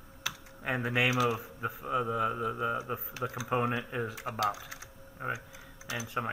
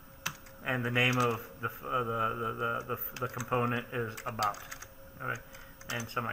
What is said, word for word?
and the name of the uh, the, the, the the the component is about. Okay, and semi